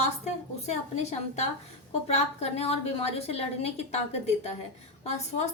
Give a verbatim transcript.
स्वास्थ्य उसे अपनी क्षमता को प्राप्त करने और बीमारियों से लड़ने की ताकत देता है और स्वस्थ